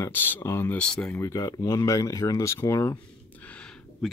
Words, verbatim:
That's on this thing. We've got one magnet here in this corner.